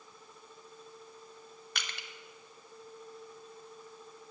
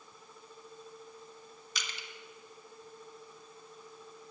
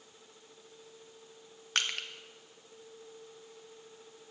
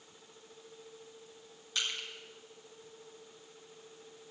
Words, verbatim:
(no speech)